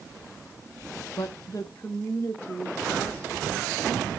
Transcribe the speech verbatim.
but the community